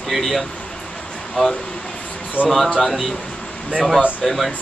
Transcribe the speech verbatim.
stadium और सोना चांदी डायमंड्स